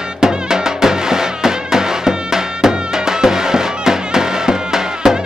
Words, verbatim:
(no speech)